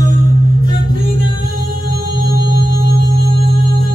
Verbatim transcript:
(no speech)